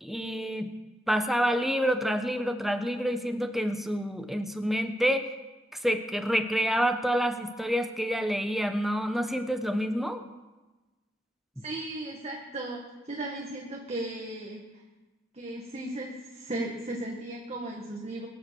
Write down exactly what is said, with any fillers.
y pasaba libro tras libro tras libro y siento que en su, en su mente se recreaba todas las historias que ella leía, ¿no? ¿No sientes lo mismo? Sí, exacto. Yo también siento que, que sí se, se, se sentía como en sus libros.